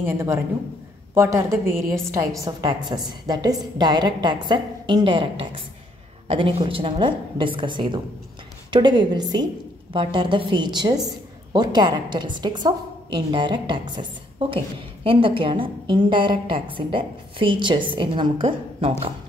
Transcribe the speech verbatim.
എന്ന് പറഞ്ഞു. What are the various types of taxes? That is direct tax and indirect tax. അതിനെക്കുറിച്ച് നമ്മൾ discuss ചെയ്തു. Today we will see what are the features or characteristics of indirect taxes. Okay, എന്തൊക്കെയാണ് indirect taxന്റെ features എന്ന് നമുക്ക് നോക്കാം.